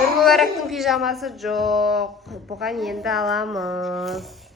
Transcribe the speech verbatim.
Mübarek'in pijaması çok. Bukan yeni alamos.